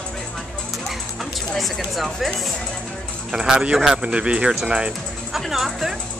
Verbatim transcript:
I'm twenty-second office. And how do you happen to be here tonight? I'm an author.